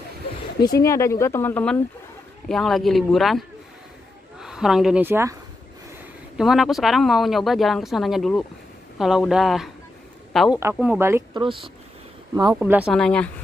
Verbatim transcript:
Di sini ada juga teman-teman yang lagi liburan, orang Indonesia. Cuman aku sekarang mau nyoba jalan ke sananya dulu. Kalau udah tahu, aku mau balik terus mau ke belah sananya.